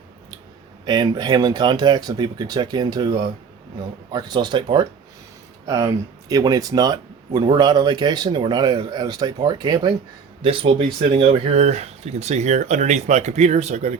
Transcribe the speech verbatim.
and handling contacts, and people can check into uh, you know, Arkansas State Park. Um, it, when it's not, when we're not on vacation and we're not at a, at a state park camping, this will be sitting over here. If you can see here underneath my computer. So I go to